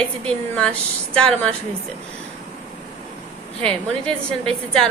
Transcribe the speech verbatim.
পাইছি তিন মাস চার মাস হয়েছে। হ্যাঁ, মনিটাইজেশন পাইছি চার